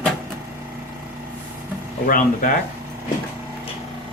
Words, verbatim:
around the back.